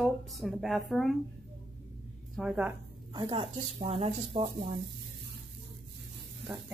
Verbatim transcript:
soaps in the bathroom. So I got, I got just one. I just bought one. Got that.